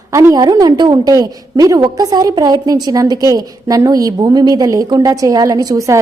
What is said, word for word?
అని అరుణ్ అంటూ ఉంటే, మీరు ఒక్కసారి ప్రయత్నించినందుకే నన్ను ఈ భూమి మీద లేకుండా చేయాలని చూశారు.